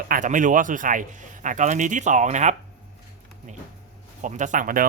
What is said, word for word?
อาจจะไม่รู้ว่าคือใครอ่ะกรณีที่สองนะครับนี่ผมจะสั่งเหมือนเดิม